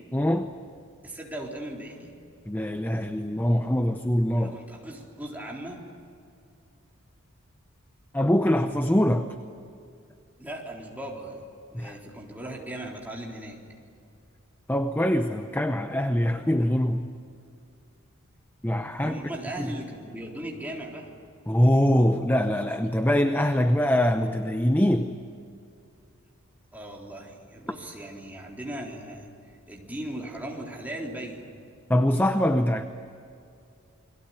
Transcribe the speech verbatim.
مم. تصدق وتؤمن بايه؟ لا اله الا الله محمد رسول انا الله. كنت حافظ جزء عامه. ابوك اللي حفظه لك؟ لا مش بابا، يعني كنت بروح الجامع بتعلم هناك. طب كويس، انا بتكلم على الاهل يعني وغيرهم. لا حاجه هم الاهل كويسة. اللي كانوا بيودوني الجامع بقى. اوه لا لا لا، انت باين اهلك بقى متدينين. اه والله. بص يعني عندنا الدين والحرام والحلال باين. طب وصاحبك بتاع